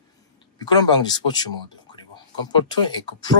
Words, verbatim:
미끄럼 방지 스포츠 모드, 그리고 컴포트 에코 프로